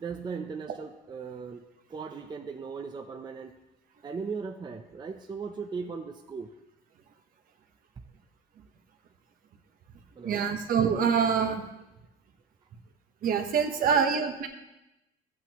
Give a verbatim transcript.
That's the international uh, quote we can take. No one is a permanent enemy or a friend, right? So, what's your take on this quote? Hello. Yeah. So, uh, yeah, since uh, you